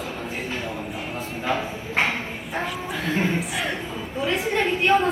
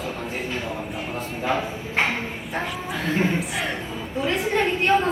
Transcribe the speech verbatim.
반갑습니다. 노래 실력이 뛰어나